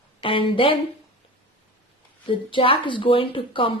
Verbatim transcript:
and then the jack is going to come